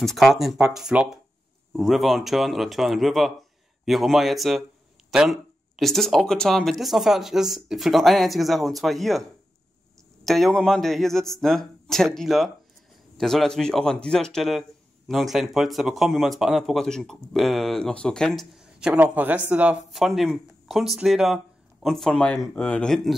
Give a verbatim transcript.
fünf Karten hinpackt, Flop, River und Turn oder Turn und River, wie auch immer jetzt, dann ist das auch getan. Wenn das noch fertig ist, fehlt noch eine einzige Sache, und zwar hier. Der junge Mann, der hier sitzt, ne, der Dealer, der soll natürlich auch an dieser Stelle noch einen kleinen Polster bekommen, wie man es bei anderen Pokertischen äh, noch so kennt. Ich habe noch ein paar Reste da von dem Kunstleder und von meinem, äh, da hinten